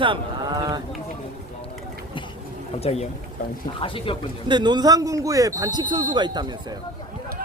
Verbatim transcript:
아... 갑자기요? 다시 뛰었군요. 근데 논산공고에 반칙 선수가 있다면서요?